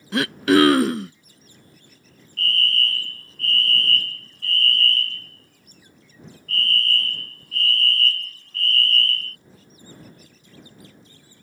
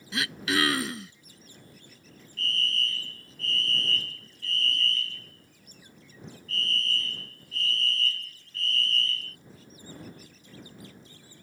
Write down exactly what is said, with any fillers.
(no speech)